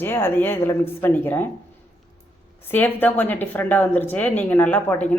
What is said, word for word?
அதையே இதில் மிக்ஸ் பண்ணிக்கிறேன். சேஃப் தான் கொஞ்சம் டிஃப்ரெண்ட்டாக வந்துருச்சு. நீங்கள் நல்லா போட்டிங்கன்னா